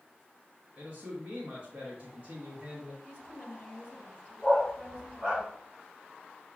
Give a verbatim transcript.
It'll suit me much better to continue handling...